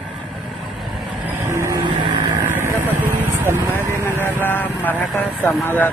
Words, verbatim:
छत्रपती संभाजीनगरला मराठा समाजात